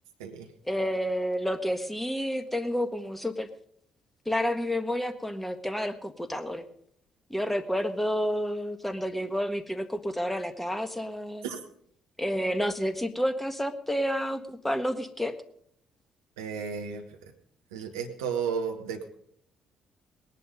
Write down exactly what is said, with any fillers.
Sí. Eh, lo que sí tengo como súper clara mi memoria es con el tema de los computadores. Yo recuerdo cuando llegó mi primer computador a la casa. Eh, no sé si tú alcanzaste a ocupar los disquetes. Eh, esto de